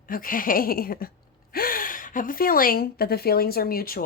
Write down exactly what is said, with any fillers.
Okay. I have a feeling that the feelings are mutual.